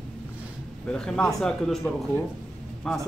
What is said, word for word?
ולכן מה עשה הקדוש ברוך הוא? מה עשה